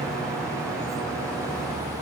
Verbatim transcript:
(no speech)